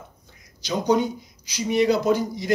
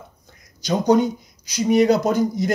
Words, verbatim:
정권이 취미에 가버린 일에